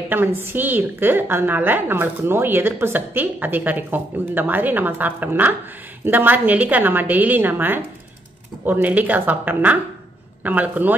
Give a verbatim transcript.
Vitamin C இருக்குது, அதனால நம்மளுக்கு நோய் எதிர்ப்பு சக்தி அதிகரிக்கும். இந்த மாதிரி நம்ம சாப்பிட்டோம்னா, இந்த மாதிரி நெல்லிக்காய் நம்ம டெய்லி நம்ம ஒரு நெல்லிக்காய் சாப்பிட்டோம்னா நம்மளுக்கு நோய்